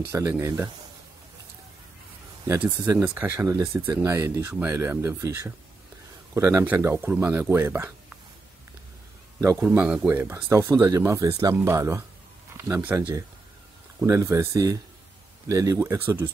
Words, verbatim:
Ngihlale ngenda. Ngiyathi sisengesikhashana lesithi ngaye ndishumayelo yami lemfisha. Kodwa namhla ngidawukhuluma ngekweba. Ngidawukhuluma ngekweba. Sitawufunda nje amavesi lambalwa namhlanje. Kunelivesi leli ku Exodus